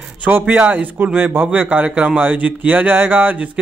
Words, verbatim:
Sophia school में भव्य कार्यक्रम आयोजित किया जाएगा, जिसके